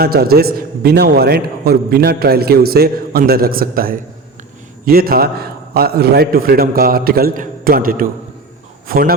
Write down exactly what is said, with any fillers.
Charges बिना warrant और बिना ट्रायल के उसे अंदर रख सकता है। ये था राइट टू फ्रीडम का आर्टिकल बाईस।